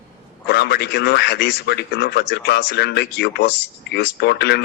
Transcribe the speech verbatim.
ഖുർആൻ പഠിക്കുന്നു, ഹദീസ് പഠിക്കുന്നു, ഫജ്ർ ക്ലാസ്സിലുണ്ട്, ക്യൂ പോസ് ക്യൂ സ്പോട്ടിലുണ്ട്,